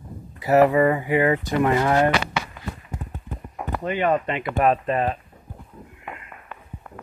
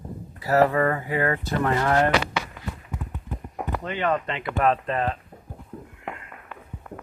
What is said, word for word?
cover here to my hive. What do y'all think about that?